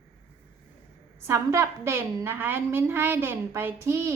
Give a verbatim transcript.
สำหรับเด่นนะคะแอดมินให้เด่นไปที่